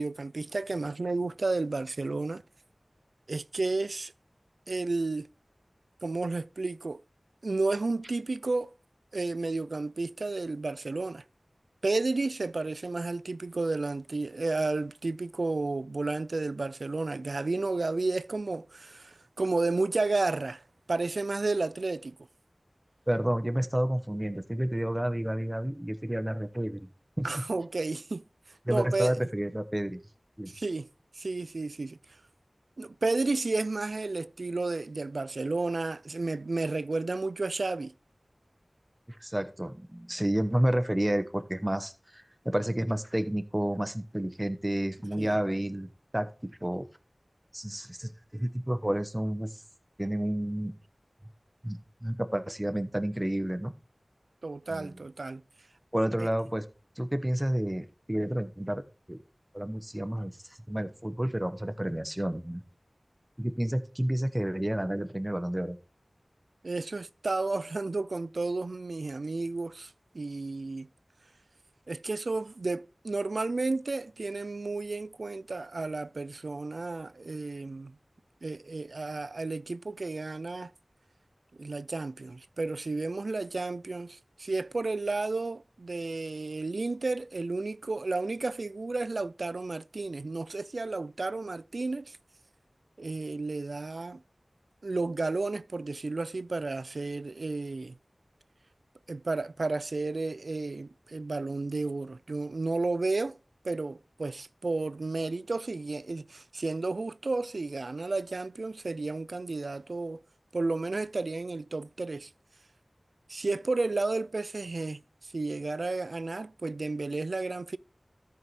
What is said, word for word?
mediocampista que más me gusta del Barcelona es que es el, ¿cómo os lo explico? No es un típico eh, mediocampista del Barcelona. Pedri se parece más al típico delanti- eh, al típico volante del Barcelona. Gavi no, Gavi es como, como de mucha garra, parece más del Atlético. Perdón, yo me he estado confundiendo. Siempre te digo Gaby, Gaby, Gaby, y yo quería hablar de Pedri. Ok. Yo me No, estaba Pe- refiriendo a Pedri. Sí. sí, sí, sí, sí, sí. No, Pedri sí es más el estilo de- del Barcelona, se me, me recuerda mucho a Xavi. Exacto. Sí, yo más me refería a él porque es más, me parece que es más técnico, más inteligente, es muy Sí, hábil, táctico. Entonces, Este, este tipo de jugadores son, pues, tienen un- una capacidad mental increíble, ¿no? total, Y total. por otro lado, Eh, pues, ¿tú qué piensas de, y quería preguntar, eh, ahora muy sigamos al sistema del fútbol, pero vamos a las premiaciones, ¿no? ¿Tú ¿Qué piensas, quién piensas que debería ganar el premio Balón de Oro? Eso he estado hablando con todos mis amigos y es que eso de, normalmente tienen muy en cuenta a la persona, eh, eh, eh, a- al equipo que gana la Champions. Pero si vemos la Champions, si es por el lado del Inter, el único, la única figura es Lautaro Martínez. No sé si a Lautaro Martínez eh, le da los galones, por decirlo así, para hacer, eh, eh, para, para hacer eh, eh, el Balón de Oro. Yo no lo veo, pero pues por mérito, si- eh, siendo justo, si gana la Champions, sería un candidato, por lo menos estaría en el top tres. Si es por el lado del P S G, si llegara a ganar, pues Dembélé es la gran figura.